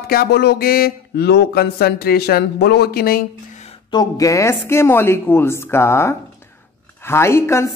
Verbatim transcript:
क्या बोलोगे? Low concentration बोलोगे कि नहीं? तो गैस के मॉलिक्यूल्स का हाई